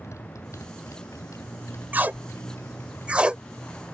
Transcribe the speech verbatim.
(no speech)